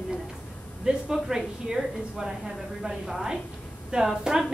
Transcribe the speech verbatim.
Minutes. This book right here is what I have everybody buy. The front